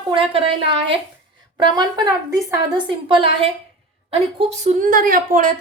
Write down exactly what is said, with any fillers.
पोळ्या करायला आहे. प्रमाण पण अगदी साधं सिंपल आहे आणि खूप सुंदर या पोळ्या